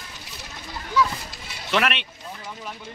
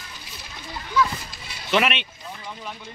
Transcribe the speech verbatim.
सोना नहीं